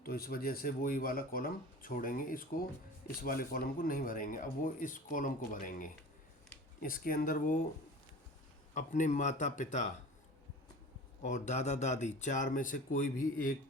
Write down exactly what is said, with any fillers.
तो इस वजह से वो ये वाला कॉलम छोड़ेंगे, इसको इस वाले कॉलम को नहीं भरेंगे। अब वो इस कॉलम को भरेंगे। इसके अंदर वो अपने माता पिता और दादा दादी चार में से कोई भी एक